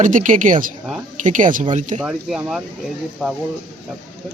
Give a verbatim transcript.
বাড়িতে কে কে আছে? হ্যাঁ, কে কে আছে বাড়িতে? বাড়িতে আমার এই যে পাগল